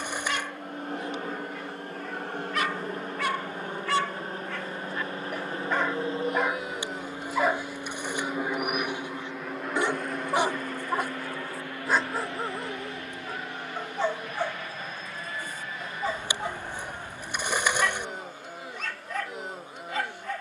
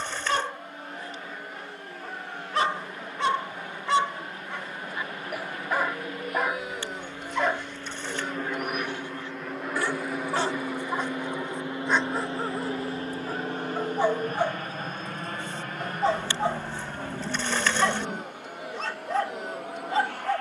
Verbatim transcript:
(no speech)